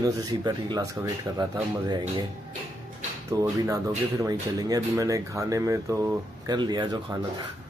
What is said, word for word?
से सीपीआर की क्लास का वेट कर रहा था, मजे आएंगे। तो अभी ना धो के फिर वहीं चलेंगे। अभी मैंने खाने में तो कर लिया जो खाना था।